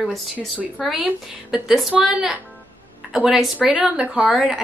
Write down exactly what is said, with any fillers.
was too sweet for me. But this one, when I sprayed it on the card,